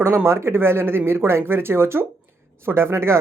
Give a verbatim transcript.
ఇప్పుడున్న market value అనేది మీరు కూడా ఎంక్వైరీ చేయవచ్చు. సో డెఫినెట్గా